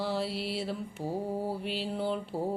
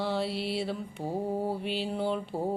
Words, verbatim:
ஆயிரம் பூவினுள் பூ